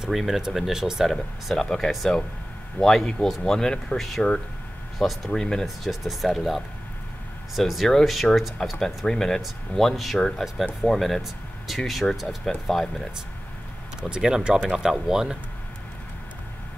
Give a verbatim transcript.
three minutes of initial setup. setup. Okay, so y equals one minute per shirt plus three minutes just to set it up. So zero shirts, I've spent three minutes. One shirt, I've spent four minutes. Two shirts, I've spent five minutes. Once again, I'm dropping off that one.